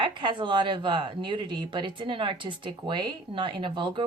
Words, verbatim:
Has a lot of uh, nudity, but it's in an artistic way, not in a vulgar